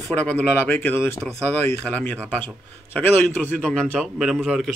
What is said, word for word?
Fuera cuando la lavé quedó destrozada y dije a la mierda, paso. Se ha quedado ahí un trocito enganchado. Veremos a ver qué